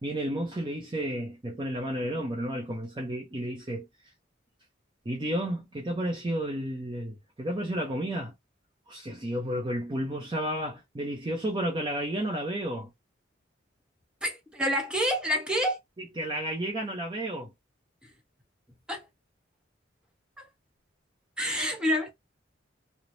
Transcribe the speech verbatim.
Viene el mozo y le dice, le pone la mano en el hombro, ¿no? Al comensal y le dice, ¿y tío, qué te ha parecido el, el- qué te ha parecido la comida? Hostia, tío, pero que el pulpo estaba delicioso, pero que la gallega no la veo. ¿Pero la qué? ¿La qué? Y que la gallega no la veo. Mira,